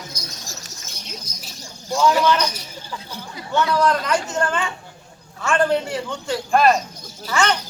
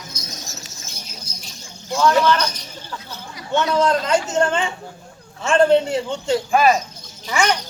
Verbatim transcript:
போன வாரம் போன வாரம் ஞாயிற்றுக்கிழமை ஆட வேண்டிய கூத்து